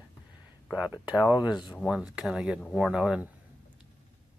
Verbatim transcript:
grab a towel because one's kind of getting worn out and